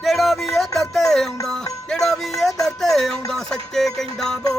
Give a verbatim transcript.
ਜਿਹੜਾ ਵੀ ਇਹ ਦਰ ਤੇ ਆਉਂਦਾ ਜਿਹੜਾ ਵੀ ਇਹ ਦਰ ਤੇ ਆਉਂਦਾ ਸੱਚੇ ਕਹਿੰਦਾ